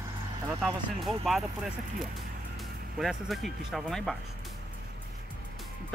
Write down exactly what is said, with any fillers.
ela estava sendo roubada por essa aqui, ó. Por essas aqui que estavam lá embaixo.